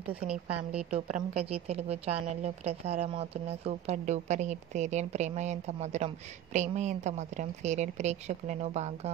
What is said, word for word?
To cine family two ప్రముఖ G Telugu ఛానల్లో ప్రసారం అవుతున్న సూపర్ డూపర్ హిట్ సీరియల్ ప్రేమ ఎంత మధురం. ప్రేమ ఎంత మధురం సీరియల్ ప్రేక్షకులను బాగా